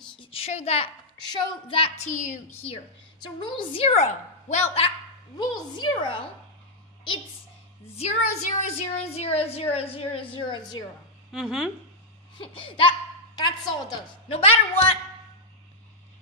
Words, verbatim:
show that show that to you here. So rule zero. Well, that rule zero, it's zero zero zero zero zero zero zero zero. Mm-hmm. that that's all it does. No matter what.